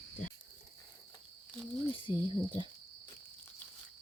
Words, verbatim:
จ้ะอุ้ยสีมันจ้ะ